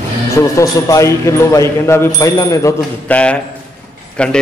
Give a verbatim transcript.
सो दोस्तों सताई किलो भाई कहता भी पहला ने दुध दिता है कंडे